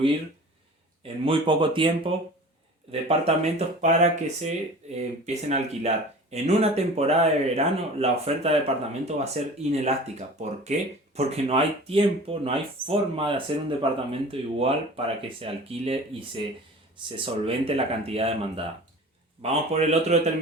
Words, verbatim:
en muy poco tiempo departamentos para que se eh, empiecen a alquilar. En una temporada de verano la oferta de departamentos va a ser inelástica. ¿Por qué? Porque no hay tiempo, no hay forma de hacer un departamento igual para que se alquile y se, se solvente la cantidad demandada. Vamos por el otro determinante.